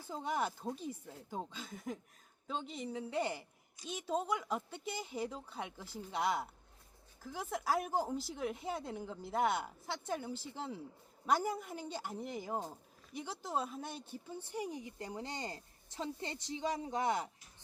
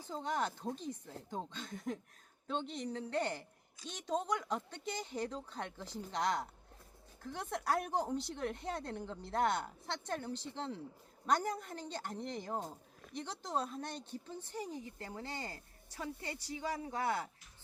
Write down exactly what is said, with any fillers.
채소가 독이 있어요. 독. 독이 있는데 이 독을 어떻게 해독할 것인가, 그것을 알고 음식을 해야 되는 겁니다. 사찰 음식은 마냥 하는 게 아니에요. 이것도 하나의 깊은 수행이기 때문에 천태지관과